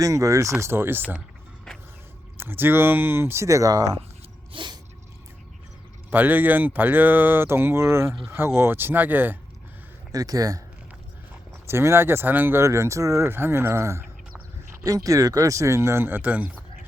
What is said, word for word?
인 거일 수도 있어. 지금 시대가 반려견, 반려동물하고 친하게 이렇게 재미나게 사는 걸 연출을 하면은 인기를 끌 수 있는 어떤